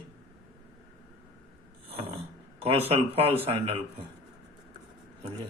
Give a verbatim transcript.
कौशल फल सैंडल पर, समझे।